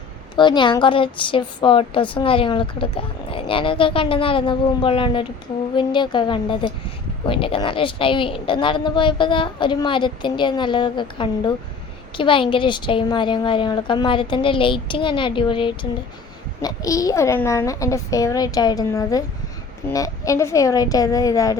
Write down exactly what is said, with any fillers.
അപ്പോൾ ഞാൻ കുറച്ച് ഫോട്ടോസും കാര്യങ്ങളൊക്കെ എടുക്കാം. അങ്ങനെ ഞാനൊക്കെ കണ്ട് നടന്ന് പോകുമ്പോഴാണ് ഒരു പൂവിൻ്റെ ഒക്കെ കണ്ടത്. പൂവിൻ്റെ ഒക്കെ നല്ല ഇഷ്ടമായി. വീണ്ടും നടന്ന് പോയപ്പോൾ ഒരു മരത്തിൻ്റെ നല്ലതൊക്കെ കണ്ടു. എനിക്ക് ഭയങ്കര ഇഷ്ടമായി മരവും കാര്യങ്ങളൊക്കെ. മരത്തിൻ്റെ ലൈറ്റിങ് തന്നെ അടിപൊളിയായിട്ടുണ്ട്. പിന്നെ ഈ ഒരെണ്ണമാണ് എൻ്റെ ഫേവറേറ്റ് ആയിരുന്നത്. പിന്നെ എൻ്റെ ഫേവറേറ്റ് ആയത് ഇതായിരുന്നു.